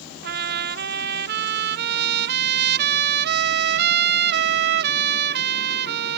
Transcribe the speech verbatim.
(no speech)